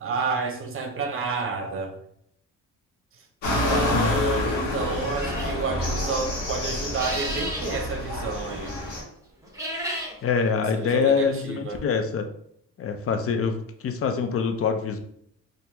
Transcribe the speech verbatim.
Ah, isso não serve pra nada. Então, eu acho que o audiovisual pode ajudar a reverter essa visão aí, É, a essa visão ideia é negativa. justamente essa. É fazer, eu quis fazer um produto audiovisual